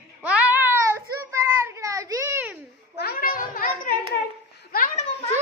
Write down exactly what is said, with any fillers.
Wow சூப்பரா இருக்குடா ஜீம். வாங்கடா வாங்கடா வாங்கடா.